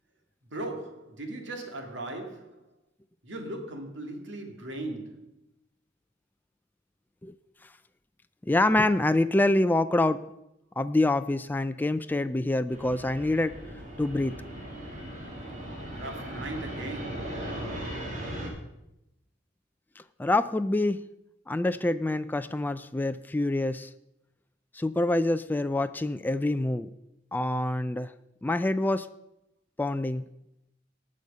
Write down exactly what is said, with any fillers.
Bro, did you just arrive? You look completely drained. Yeah, man, I literally walked out of the office and came straight be here because I needed to breathe. Rough night again. Rough would be understatement. Customers were furious, supervisors were watching every move, and my head was pounding.